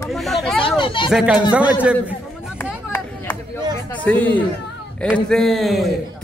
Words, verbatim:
Se cansó, Chepe. Sí, este...